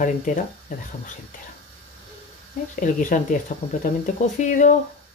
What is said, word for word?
entera, la dejamos entera. ¿Ves? El guisante ya está completamente cocido.